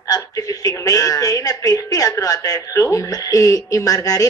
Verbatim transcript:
αυτή τη στιγμή ah. και είναι πιστοί ακροατές σου. Η, η, η Μαργαρίτα